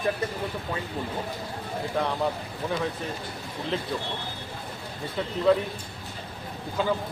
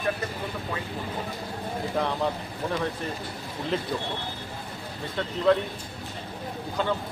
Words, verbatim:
চারটে মূলত পয়েন্ট বলব, যেটা আমার মনে হয়েছে উল্লেখযোগ্য। মিস্টার তিওয়ারি ওখানে